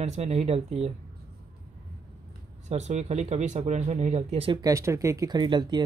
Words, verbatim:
में नहीं डलती है। सरसों की खली कभी सक्कुलेंट्स में नहीं डलती है, सिर्फ कैस्टर केक की खली डलती है।